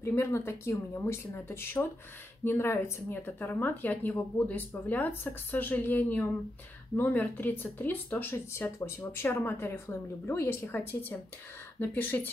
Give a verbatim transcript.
Примерно такие у меня мысли на этот счет. Не нравится мне этот аромат, я от него буду избавляться, к сожалению. Номер тридцать три сто шестьдесят восемь. Вообще аромат Oriflame люблю. Если хотите, напишите